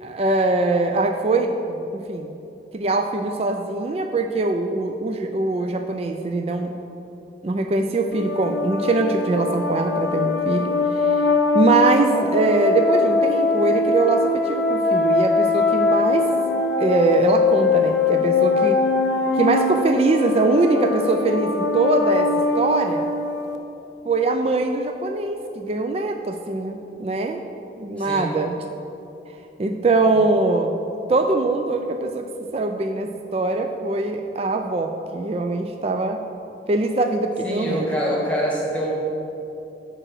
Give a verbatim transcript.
Ela foi, enfim, criar o filho sozinha, porque o, o, o japonês ele não, não reconhecia o filho como, não tinha nenhum tipo de relação com ela para ter um filho. Mas, é, depois de um tempo, ele criou laço afetivo com o filho. E a pessoa que mais, é, ela conta, né, que a pessoa que, que mais ficou feliz, essa única pessoa feliz em toda essa história, foi a mãe do japonês, que ganhou um neto, assim, né? Nada. Então, todo mundo, a única pessoa que se saiu bem nessa história foi a avó, que realmente estava feliz da vida. Sim, o cara, o cara se deu